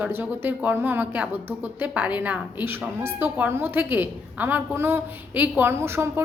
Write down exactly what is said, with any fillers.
জড়জগতের কর্ম আমাকে আবদ্ধ করতে পারে না। এই সমস্ত কর্ম থেকে আমার কোনো এই কর্ম সম্পর্কে